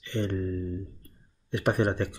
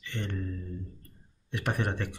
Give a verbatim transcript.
el espacio LaTeX